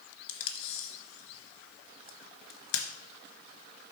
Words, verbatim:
(no speech)